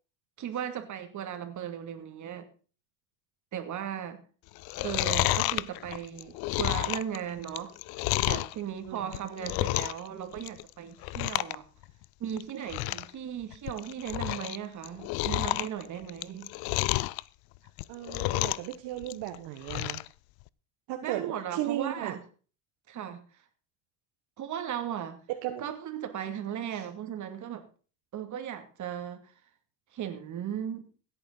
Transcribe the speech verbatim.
คิดว่าจะไปกัวลาลัมเปอร์เร็วๆนี้อะแต่ว่าเออก็คือจะไปธุระเรื่องงานเนาะแต่ทีนี้พอทำงานเสร็จแล้วเราก็อยากจะไปเที่ยวอะมีที่ไหนที่เที่ยวพี่แนะนำไหมอะคะแนะนำให้หน่อยได้ไหมเอออยากจะไปเที่ยวรูปแบบไหนอะถ้าได้เกิดหมดอะที่นี่เพราะว่าอะค่ะ เพราะว่าเราอ่ะเป็นกก็เพิ่งจะไปครั้งแรกอะเพราะฉะนั้นก็แบบเออก็อยากจะเห็น